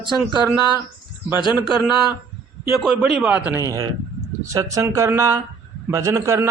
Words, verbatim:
सत्संग करना, भजन करना ये कोई बड़ी बात नहीं है। सत्संग करना, भजन करना